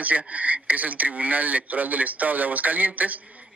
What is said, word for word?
que es el Tribunal Electoral del Estado de Aguascalientes,